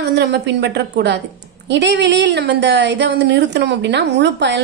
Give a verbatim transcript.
வந்து நம்ம பின்பற்றக்கூடாது. இடைவெளியில் நம்ம இந்த இதை வந்து நிறுத்தணும் அப்படின்னா முழு